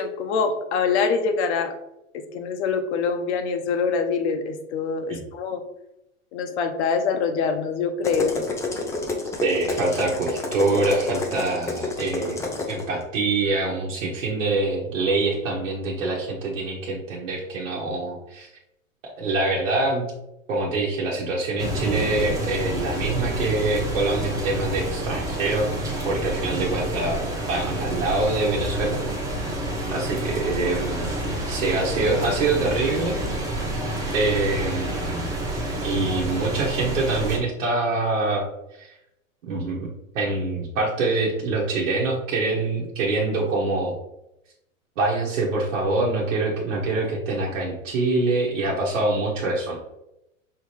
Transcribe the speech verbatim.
Como hablar y llegar a, es que no es solo Colombia ni es solo Brasil, es todo, es como nos falta desarrollarnos, yo creo. Eh, falta cultura, falta eh, empatía, un sinfín de leyes también de que la gente tiene que entender que no. La verdad, como te dije, la situación en Chile es la misma que en Colombia en temas de extranjeros, porque al final de cuentas estamos al lado de Venezuela. Así que eh, sí, ha sido, ha sido terrible. eh, y mucha gente también está, mm, en parte de los chilenos quieren, queriendo como váyanse por favor, no quiero, que- no quiero que estén acá en Chile, y ha pasado mucho eso.